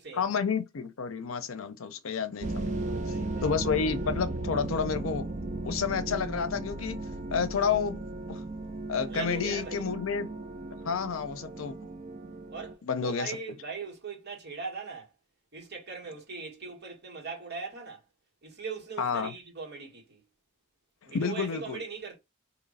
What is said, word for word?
हाँ मही थी, सॉरी माँ से नाम था उसका, याद नहीं था। तो बस वही मतलब थोड़ा थोड़ा मेरे को उस समय अच्छा लग रहा था, क्योंकि अ, थोड़ा वो प्ले हो कॉमेडी गया ना के भाई। मूड में। हाँ हाँ, वो सब तो और बंद हो वो गया सब भाई कुछ। भाई उसको इतना छेड़ा था ना, इस चक्कर में उसके एज के ऊपर इतने मजाक उड़ाया था ना, इसलिए उसने उस हाँ तरीके की कॉमेडी की थी। नहीं तो वो बिल्कुल ऐसी बिल्कुल। कॉमेडी नहीं करता।